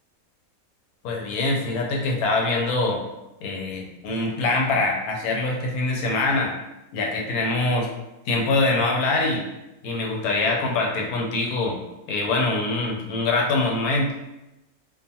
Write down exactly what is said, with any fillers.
Pues bien, fíjate que estaba viendo eh, un plan para hacerlo este fin de semana, ya que tenemos tiempo de no hablar y, y me gustaría compartir contigo, eh, bueno, un, un grato momento.